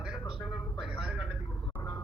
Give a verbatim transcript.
പ്രശ്നങ്ങൾക്ക് പരിഹാരം കണ്ടെത്തി കൊടുക്കുന്നു.